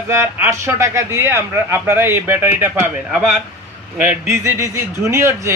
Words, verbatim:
হাজার আটশো টাকা দিয়ে আমরা আপনারা এই ব্যাটারিটা পাবেন। আবার ডিজি ডিজি জুনিয়র যে